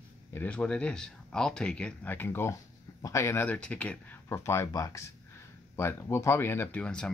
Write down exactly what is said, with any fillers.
It is what it is. I'll take it. I can go buy another ticket for five bucks. But we'll probably end up doing some